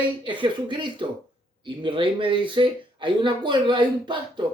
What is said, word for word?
rey es Jesucristo. Y mi rey me dice, hay un acuerdo, hay un pacto.